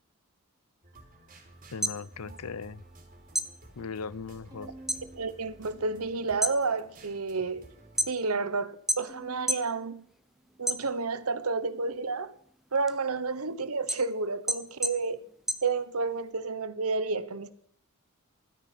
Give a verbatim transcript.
Sí, no, creo que vivirás muy mejor. Que todo el tiempo estés vigilado a que, sí, la verdad, o sea, me daría un, mucho miedo estar todo el tiempo vigilada, pero al menos me sentiría segura, como que eventualmente se me olvidaría que mis